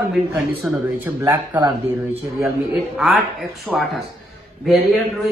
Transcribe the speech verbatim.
Mint কন্ডিশনে রয়েছে, black colour দিয়ে রয়েছে Realme এইট আট একশো আঠাশ ভ্যারিয়েন্ট রয়েছে।